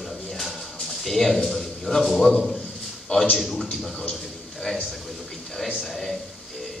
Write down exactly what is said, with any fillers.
la mia materia, il mio lavoro. Oggi è l'ultima cosa che mi interessa, quello che interessa è